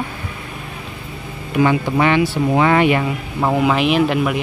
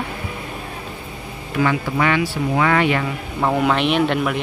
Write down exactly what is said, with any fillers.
teman-teman semua yang mau main dan melihat